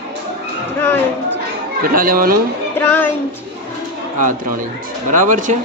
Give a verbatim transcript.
ત્રણ ઇંચ. કેટલા લેવાનું? ત્રણ ઇંચ. હા ત્રણ ઇંચ બરાબર છે.